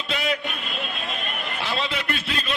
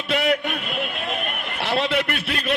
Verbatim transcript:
আমাদের